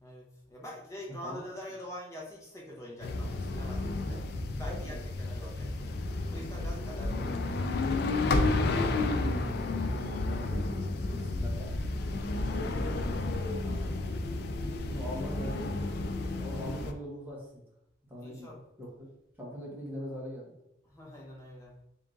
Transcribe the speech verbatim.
Evet. Ya belki de Ronaldo Nazario ya da o an gelse ikisi de kötü oynayacak. Belki gerçekten öyle olacak. Bu yüzden biraz kadar. İnşallah. Yoktur. Şampiyonlar Ligi'ne gidemez hale geldi. Aynen öyle.